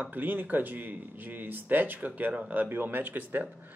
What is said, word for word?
clínica de, de estética, que era a biomédica estética,